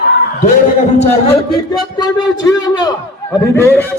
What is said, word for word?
दो रन चार विकेट को नहीं छीना अभी दो